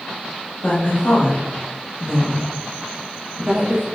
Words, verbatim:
But I thought then that it was